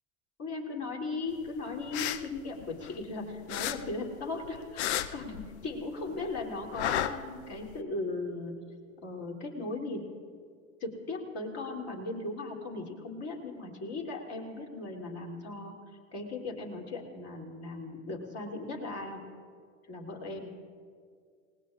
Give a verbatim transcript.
Ôi em cứ nói đi, cứ nói đi, kinh nghiệm của chị là nói là thế là tốt. Còn chị cũng không biết là nó có cái sự ờ, kết nối gì trực tiếp tới con bằng nghiên cứu khoa học không thì chị không biết, nhưng mà chí ít á, em có biết người mà làm cho cái cái việc em nói chuyện là làm được xoa dịu nhất là ai không? Là vợ em.